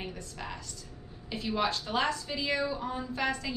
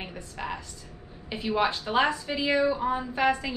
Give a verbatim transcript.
this fast. If you watched the last video on fasting,